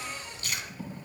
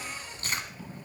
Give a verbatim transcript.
(no speech)